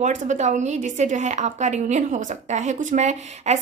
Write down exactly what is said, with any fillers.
Words बताऊंगी जिससे जो है आपका रियूनियन हो सकता है। कुछ मैं ऐसे